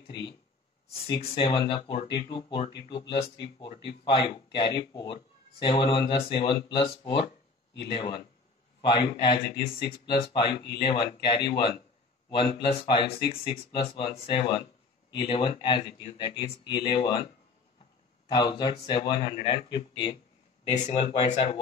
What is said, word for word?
three, six seven the forty-two, forty-two plus three, forty-five, carry four, seven one the seven plus four, eleven, five as it is, six plus five, eleven, carry one, one plus five, six, six plus one, seven, eleven as it is, that is eleven thousand seven hundred fifteen. Decimal points are